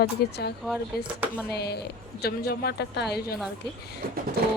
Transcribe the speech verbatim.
আজকে চা খাওয়ার বেশ মানে জমজমাট একটা আয়োজন আর কি। তো